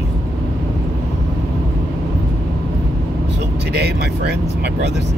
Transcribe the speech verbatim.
So today, my friends, my brothers and